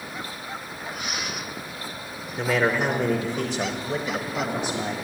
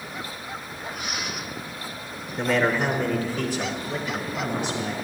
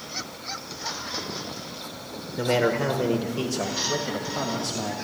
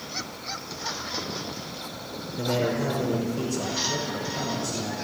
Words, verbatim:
No matter how many defeats are inflicted upon us, my